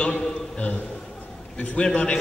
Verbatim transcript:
If we're not able